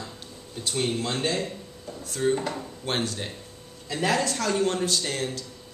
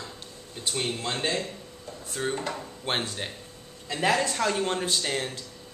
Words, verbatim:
between Monday through Wednesday. And that is how you understand